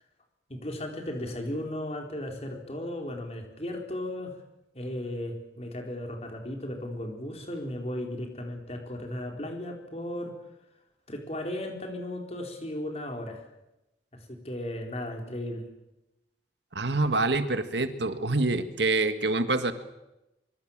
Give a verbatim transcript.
Incluso antes del desayuno, antes de hacer todo, bueno, me despierto, eh, me cambio de ropa rapidito, me pongo el buzo y me voy directamente a correr a la playa por entre cuarenta minutos y una hora. Así que nada, increíble. Ah, vale, perfecto. Oye, qué, qué buen pasar.